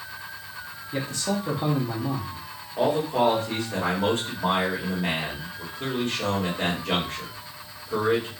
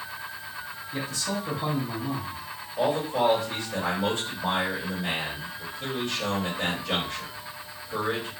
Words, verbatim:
Yet the sculptor hung in my mind. All the qualities that I most admire in a man were clearly shown at that juncture. Courage,